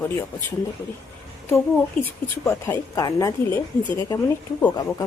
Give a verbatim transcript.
করি, অপছন্দ করি, তবুও কিছু কিছু কথায় কান না দিলে নিজেকে কেমন একটু বোকা বোকা